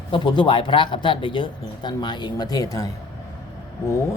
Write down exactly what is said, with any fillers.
ก็ผมถวายพระกับท่านไปเยอะท่านมาเองมาเทศไทยโอ้